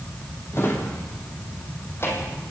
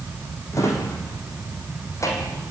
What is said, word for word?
(no speech)